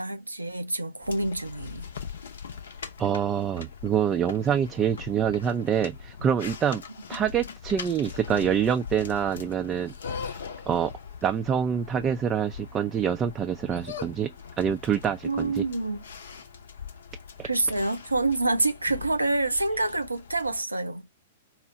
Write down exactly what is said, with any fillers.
할지 지금 고민 중이에요. 어, 그거 영상이 제일 중요하긴 한데, 그럼 일단 타겟층이 있을까? 연령대나 아니면은, 어, 남성 타겟을 하실 건지, 여성 타겟을 하실 건지, 아니면 둘 다 하실 건지? 음, 글쎄요. 저는 아직 그거를 생각을 못 해봤어요.